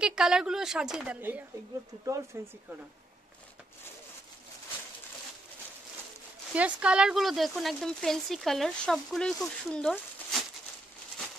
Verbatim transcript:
কে কালারগুলো সাজিয়ে দেন ভাইয়া এগুলো টোটাল ফ্যান্সি কালার ফিয়ার্স কালারগুলো দেখুন একদম ফ্যান্সি কালার সবগুলোই খুব সুন্দর